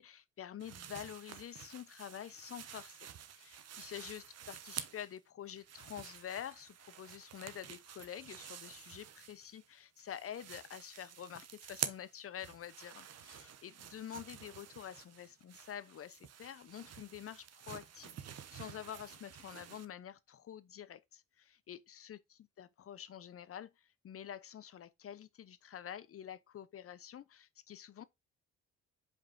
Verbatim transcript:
permet de valoriser son travail sans forcer. Il s'agit aussi de participer à des projets transverses ou proposer son aide à des collègues sur des sujets précis. Ça aide à se faire remarquer de façon naturelle, on va dire. Et demander des retours à son responsable ou à ses pairs montre une démarche proactive, sans avoir à se mettre en avant de manière trop directe. Et ce type d'approche, en général, met l'accent sur la qualité du travail et la coopération, ce qui est souvent